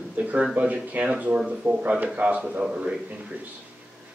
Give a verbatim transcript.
The current budget can absorb the full project cost without a rate increase.